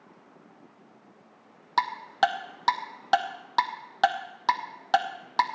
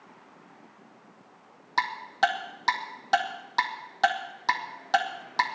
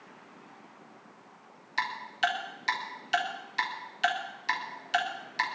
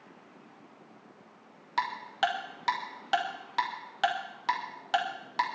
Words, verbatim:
(no speech)